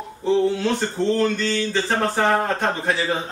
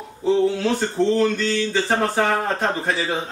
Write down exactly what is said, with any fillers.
umunsi kuwundi ndetse amasaha atandukanye